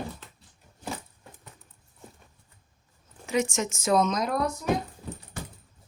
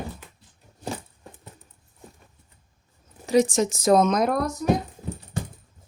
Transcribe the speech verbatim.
тридцять сьомий розмір.